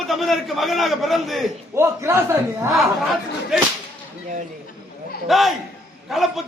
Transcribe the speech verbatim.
தமிழருக்கு மகனாக பிறந்து ஓ கிராஸ் ஆனியா டேய் கலப்பு